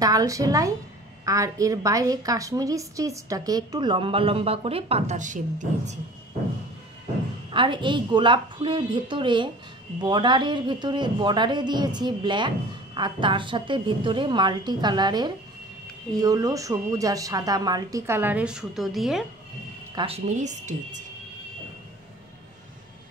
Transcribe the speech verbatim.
টাল সেলাই আর এর বাইরে কাশ্মীরি স্টিচটাকে একটু লম্বা লম্বা করে পাতার শেপ দিয়েছি। আর এই গোলাপ ফুলের ভেতরে বর্ডারের ভেতরে বর্ডারে দিয়েছি ব্ল্যাক, আর তার সাথে ভেতরে মাল্টি কালারের ইয়েলো, সবুজ আর সাদা মাল্টি কালারের সুতো দিয়ে কাশ্মীরি স্টিচ।